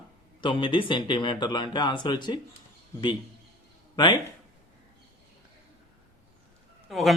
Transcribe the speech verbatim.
తొమ్మిది సెంటీమీటర్లు. అంటే ఆన్సర్ వచ్చి బి. రైట్. ఒక